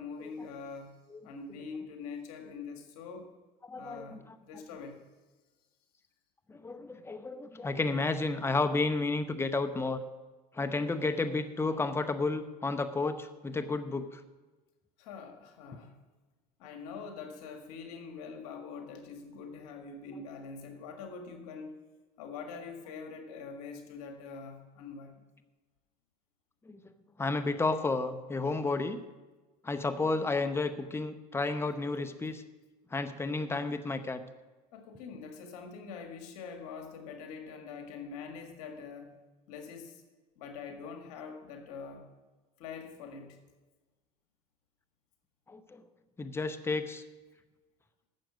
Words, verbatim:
moving uh, and being to nature in the so uh, rest of it. I can imagine. I have been meaning to get out more. I tend to get a bit too comfortable on the couch with a good book. Ha, ha. I know that's a feeling well about that is good have you been balanced. What about you can uh, what are your favorite uh, ways to that uh, unwind? I am a bit of a, a homebody. I suppose I enjoy cooking, trying out new recipes, and spending time with my cat. Uh, cooking, that's uh, something I wish I was the better it and I can manage that uh, places, but I don't have that uh, flair for it. It just takes